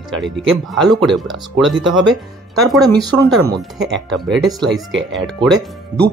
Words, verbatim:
চারিদিকে ভালো করে ব্রাশ করে দিতে হবে। তারপরে মিশ্রণটার মধ্যে একটা ব্রেডের স্লাইসকে অ্যাড করে দু